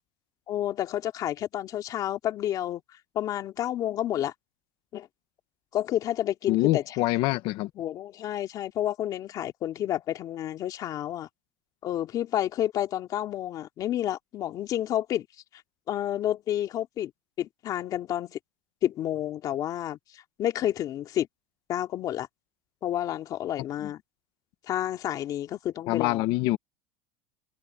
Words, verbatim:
โอ้ แต่เขาจะขายแค่ตอนเช้า ๆ แป๊บเดียว ประมาณ เก้า โมงก็หมดแล้ว ก็คือถ้าจะไปกโอิน้ คือแต่เช้า ไวมากเลยครับ โอ้โฮ ใช่ ๆ เพราะว่าเขาเน้นขายคนที่แบบไปทำงานเช้า ๆ อะ เออ พี่ไป เคยไปตอน เก้า โมงอะ ไม่มีแล้ว บอกจริง ๆ เขาปิด เอ่อ โรตีเขาปิด ปิดทานกันตอน สิบ สิบ โมง แต่ว่าไม่เคยถึง สิบ เก้า ก็หมดแล้ว เพราะว่าร้านเขาอร่อยมาก ถ้าสายนี้ก็คือต้องหน้ไปาบ้ลานเอง รานี่อยู่